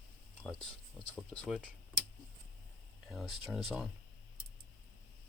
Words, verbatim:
Let's let's flip the switch and let's turn this on.